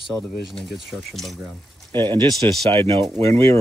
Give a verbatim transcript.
cell division and good structure above ground. And just a side note, when we were